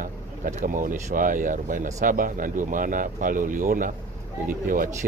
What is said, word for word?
katika maonesho haya ya arobaini na saba, na ndio maana pale uliona nilipewa cheti.